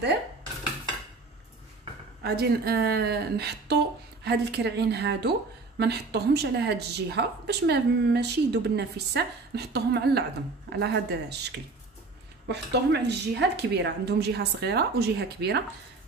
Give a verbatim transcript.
غادي نحطوا هاد الكرعين هادو ما نحطوهمش على هاد الجهه باش ما ماشي يذوب لنا في الساع، نحطوهم على العظم على هذا الشكل، وحطوهم على الجهه الكبيره، عندهم جهه صغيره وجهه كبيره